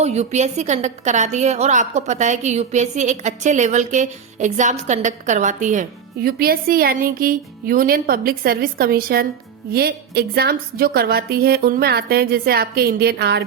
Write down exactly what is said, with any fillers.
UPSC conduct कराती है और आपको पता है कि यूपीएससी एक अच्छे लेवल के एग्जाम्स कंडक्ट करवाती है। यूपीएससी यानी कि यूनियन पब्लिक सर्विस कमीशन, ये एग्जाम्स जो करवाती है उनमें आते हैं जैसे आपके इंडियन आर्मी,